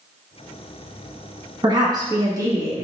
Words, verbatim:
Perhaps we have deviated